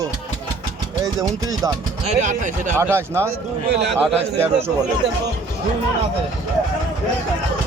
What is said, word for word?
এই যে উনত্রিশ দাম আঠাশ না আঠাশ তেরোশো বলে